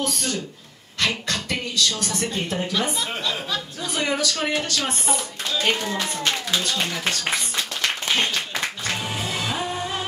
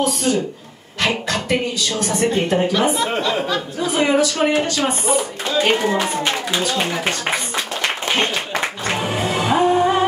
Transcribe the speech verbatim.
する、はい、勝手に称させていただきます。どうぞよろしくお願いいたします。えいこまなさん、よろしくお願いいたします。はい。